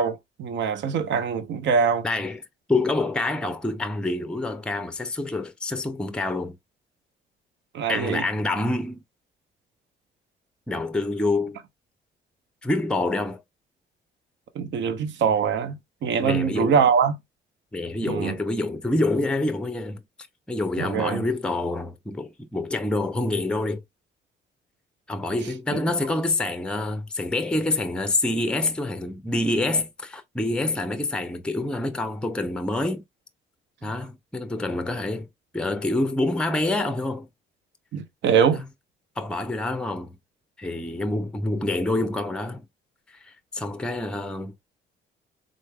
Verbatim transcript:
nhưng mà xác suất ăn cũng cao. Đây, tôi có một cái đầu tư ăn liền rủi ro cao mà xác suất xác suất cũng cao luôn. Là ăn gì? Là ăn đậm. Đầu tư vô crypto đi không? Đầu tư vô crypto á, nghe nó rủi ro á. Nè, ví dụ nha, tôi ví dụ, tôi ví dụ nha, ví dụ nha. Ví dụ giờ ông bỏ vô crypto một trăm đô, không ngàn đô đi. Ông bỏ gì nó, nó sẽ có cái sàn uh, sàn đét cái cái sàn uh, xê e ét chứ hàng đê e ét. đê e ét là mấy cái sàn mà kiểu uh, mấy con token mà mới. Đó, mấy con token mà có thể uh, kiểu vốn hóa bé, ông hiểu không? Hiểu. Ông bỏ vô đó đúng không? Thì mua một ngàn đô cho một con vào đó. Xong cái uh,